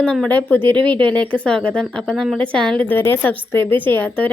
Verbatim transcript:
നമ്മുടെ പുതിയൊരു വീഡിയോയിലേക്ക് സ്വാഗതം. അപ്പോൾ നമ്മുടെ ചാനൽ ഇതുവരെ സബ്സ്ക്രൈബ് ചെയ്യാത്തവർ